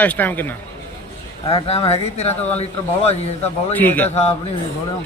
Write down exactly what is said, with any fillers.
ਇਸ ਟਾਈਮ ਕਿੰਨਾ? ਇਸ ਟਾਈਮ ਹੈਗੀ ਤੇਰਾਂ ਚੌਦਾਂ ਲੀਟਰ ਬੌਲਾ ਜੀ। ਇਹ ਤਾਂ ਬੌਲਾ ਹੀ ਹੈ, ਸਾਫ ਨਹੀਂ ਹੋਈ ਬੌਲੇ।